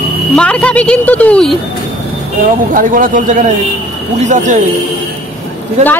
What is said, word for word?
মার খাবি কিন্তু তুই। বাবু গাড়ি ঘোড়া চলছে কেন, পুলিশ আছে। ঠিক আছে